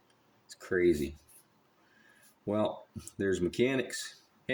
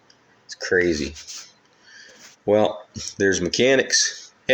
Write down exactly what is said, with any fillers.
It's crazy. Well, there's mechanics.